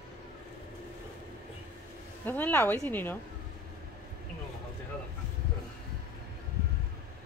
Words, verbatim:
¿No son el agua y si no? No, las has dejado acá.